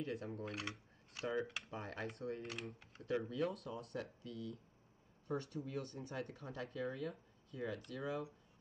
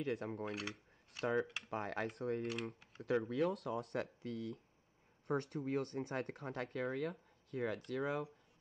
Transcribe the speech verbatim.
is I'm going to start by isolating the third wheel, so I'll set the first two wheels inside the contact area here at zero,